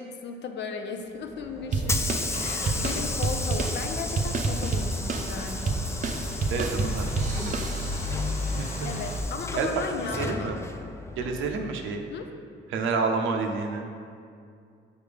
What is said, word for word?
Sınıfta böyle geziyordum. Düşün. Benim sol tavuk. Ben gerçekten sol tavuk yani. Evet. Evet. Ama Gel, Alman ya. Gezelim mi? Gelezelim mi şeyi? Hı? Fener ağlama dediğini.